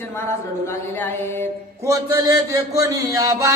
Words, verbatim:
महाराज रडू लागलेले आहेत. कोचले जे कोणी या